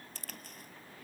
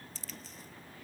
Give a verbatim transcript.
(no speech)